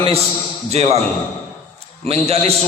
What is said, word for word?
Anies Jelang menjadi